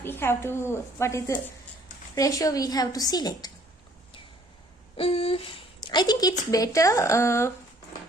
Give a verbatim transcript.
we have to, what is the ratio we have to select? Mm, I think it's better uh,